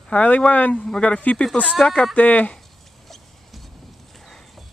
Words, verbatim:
Harley won. We got a few people stuck up there.